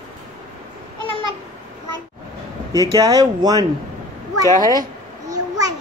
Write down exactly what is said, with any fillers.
ये क्या है? वन। क्या है?